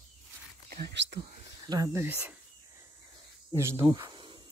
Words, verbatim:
Так что радуюсь и жду